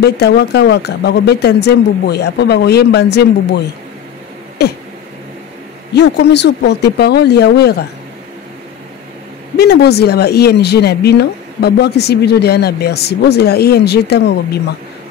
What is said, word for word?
beta waka waka bako beta nzembo boy apo bako yemba nzembo boy eh yo komi sous porte parole ya wera bino bozila ba I N G na bino babwaki si bino de na Bercy bozila I N G tango bima